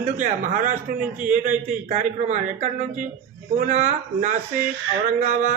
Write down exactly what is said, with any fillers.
అందుకే మహారాష్ట్ర నుంచి ఏదైతే ఈ కార్యక్రమాలు ఎక్కడి నుంచి పూనా, నాసిక్, ఔరంగాబాద్